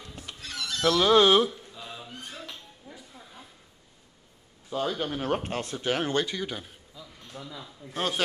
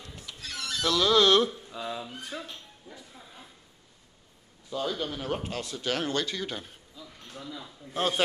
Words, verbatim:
Hello? Um, sure. Sorry, don't interrupt. I'll sit down and wait till you're done. Oh, done now. Oh,